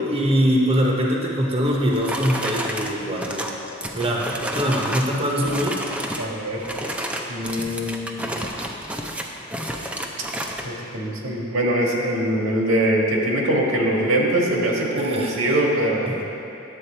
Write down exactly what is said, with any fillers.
Y pues de repente te encontré los videos como que igual. Mira, ¿cuánto de más no te acuerdas de eso? Bueno, es el de que tiene como que los lentes, se me hace conocido, pero